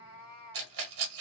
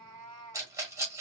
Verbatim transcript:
(no speech)